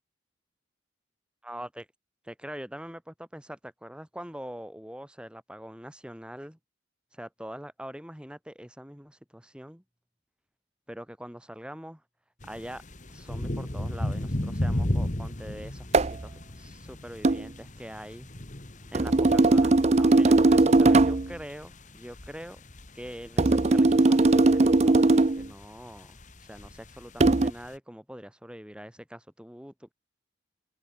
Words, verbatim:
No, te, te creo, yo también me he puesto a pensar, ¿te acuerdas cuando hubo, o sea, el apagón nacional? O sea, todas las, ahora imagínate esa misma situación, pero que cuando salgamos haya zombies por todos lados y nosotros seamos po- ponte de esos poquitos supervivientes que hay en las pocas zonas. Aunque yo no sé si, pero yo creo, yo creo que en ese apocalipsis que no, o sea, no sé absolutamente nada de cómo podría sobrevivir a ese caso. ¿Tú, tú